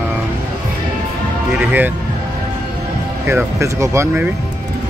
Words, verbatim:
Um, need to hit hit a physical button maybe.